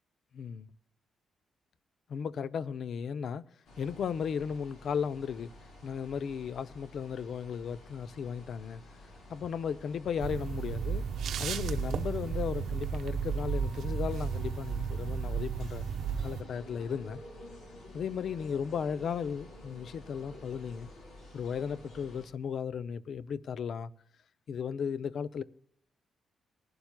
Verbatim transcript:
ம். ரொம்ப கரெக்ட்டா சொன்னீங்க. ஏன்னா, எனக்கும் அது மாரி இரண்டு, மூன்று கால்லாம் வந்திருக்கு. நாங்க இது மாரி ஆசிரமத்தில வந்திருக்கோம். எங்களுக்கு வத் அரிசி வாங்கித்தாங்க. அப்போ நம்ம கண்டிப்பா யாரையும் நம்ப முடியாது. அதேமாரி என் நண்பர் வந்து அவர் கண்டிப்பா அங்க இருக்கிறனால எனக்கு தெரிஞ்சதால நான் கண்டிப்பா நீங்க சொல்ற மாரி நான் உதவி பண்ற காலகட்டாயத்தில இருந்தேன். அதேமாரி நீங்க ரொம்ப அழகான வி விஷயத்தெல்லாம் பகிர்ந்தீங்க. ஒரு வயதான பெற்றோர்கள் சமூக ஆதரவு எப் எப்படி தரலாம்? இது வந்து இந்த காலத்தில